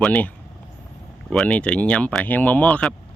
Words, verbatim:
วันนี้วันนี้จะย้ำปลาแห้งหม้อๆครับ